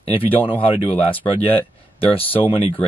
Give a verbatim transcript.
And if you don't know how to do a lat spread yet, there are so many great